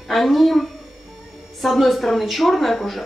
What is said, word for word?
Они, с одной стороны, черная кожа,